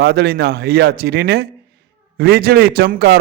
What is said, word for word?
વાદળીના હૈયા ચીરીને વીજળી ચમકારો